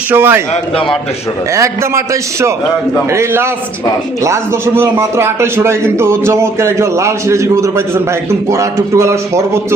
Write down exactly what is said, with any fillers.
ভাই একদম আঠাইশশো একদম আঠাইশশো এই লাস্ট লাস্ট দর্শক মাত্র আঠাইশশো টাকা কিন্তু চমৎকার একটা লাল সিরাজি কবুতর পাইতেছেন ভাই, একদম কড়া টুকটুক সর্বোচ্চ